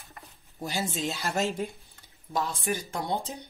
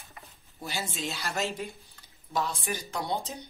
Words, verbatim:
وهنزل يا حبايبي بعصير الطماطم.